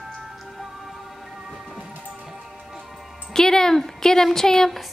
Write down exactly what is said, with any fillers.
Get him! Get him, champ!